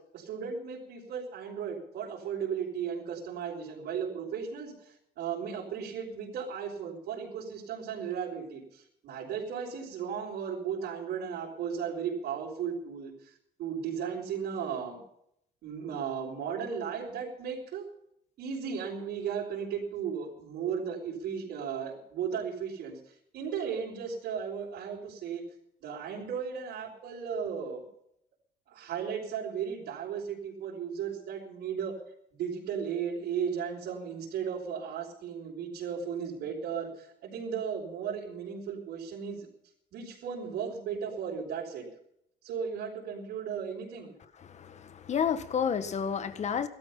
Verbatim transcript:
A student may prefer Android for affordability and customization, while a professionals uh, may appreciate with the iPhone for ecosystems and reliability. Neither choice is wrong, or both Android and Apples are very powerful tool to designs in a mm, uh, modern life that make easy, and we are connected to more the efficient, uh, both are efficient in the end. Just uh, I wa- I have to say the Android and Apple uh, highlights are very diversity for users that need a digital aid age, and some instead of uh, asking which uh, phone is better, I think the more meaningful question is which phone works better for you. That's it. So you have to conclude uh, anything. Yeah, of course. So at last